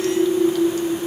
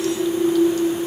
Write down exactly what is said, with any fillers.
(no speech)